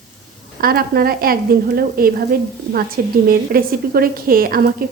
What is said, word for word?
আর আপনারা একদিন হলেও এইভাবে মাছের ডিমের রেসিপি করে খেয়ে আমাকে